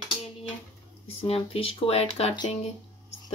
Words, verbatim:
ले लिया, इसमें हम फिश को ऐड कर देंगे।